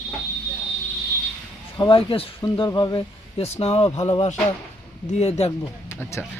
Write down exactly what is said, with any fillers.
সবাইকে সুন্দরভাবে স্নেহ ভালোবাসা দিয়ে দেখব। আচ্ছা।